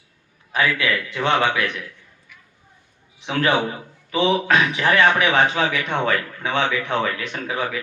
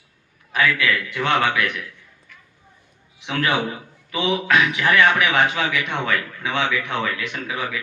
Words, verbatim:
આ રીતે જવાબ આપે છે. સમજાવું તો જ્યારે આપણે વાંચવા બેઠા હોય, નવા બેઠા હોય, લેસન કરવા બેઠા